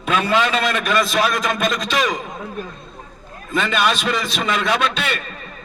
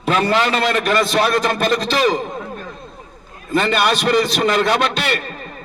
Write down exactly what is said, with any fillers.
బ్రహ్మాండమైన ఘన స్వాగతం పలుకుతూ నన్ను ఆశీర్వదిస్తున్నారు కాబట్టి